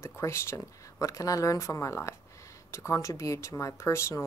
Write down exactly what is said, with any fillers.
the question, what can I learn from my life to contribute to my personal